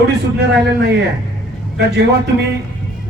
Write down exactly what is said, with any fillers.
एवढी सुज्ञ राहिलेली नाहीये का जेव्हा तुम्ही